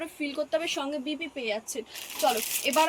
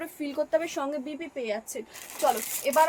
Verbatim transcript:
Feel করতে হবে, সঙ্গে বিপি পেয়ে যাচ্ছেন। চলো এবার